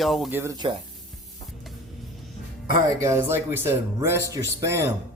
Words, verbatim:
y'all will give it a try. Alright guys, like we said, rest your spam.